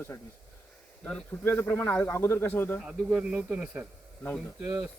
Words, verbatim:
साठी. तर फुटव्याचं प्रमाण अगोदर कसं होतं? अगोदर नव्हतं ना सर. नव्हतं.